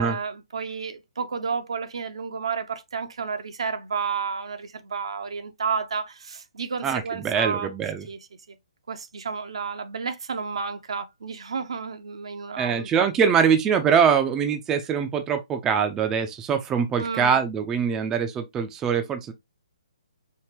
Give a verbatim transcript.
Uh-huh. Poi poco dopo, alla fine del lungomare, parte anche una riserva una riserva orientata. Di Ah, che bello, che conseguenza bello. sì, sì, sì. Ques diciamo la la bellezza non manca, diciamo in una Eh, ce l'ho anch'io il mare vicino, però mi inizia a essere un po' troppo caldo adesso, soffro un po' il Mh. caldo, quindi andare sotto il sole forse